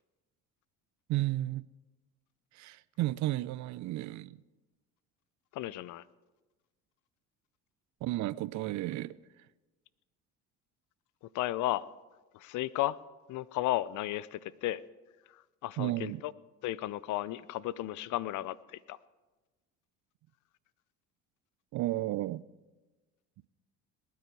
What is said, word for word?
うん。でも種じゃないんだよね。種じゃない。あんまり答え。答えは、スイカの皮を投げ捨ててて、朝起きるうん。とスイカの皮にカブトムシが群がっていた。ああ。